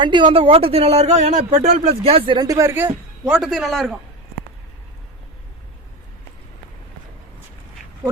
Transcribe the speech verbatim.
வண்டி வந்து ஓட்டத்துக்கு நல்லா இருக்கும். ஏன்னா பெட்ரோல் பிளஸ் கேஸ் ரெண்டு பேருக்கு ஓட்டத்துக்கு நல்லா இருக்கும்.